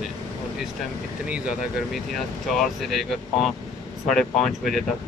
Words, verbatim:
और इस टाइम इतनी ज़्यादा गर्मी थी ना, चार से लेकर पाँच साढ़े पाँच बजे तक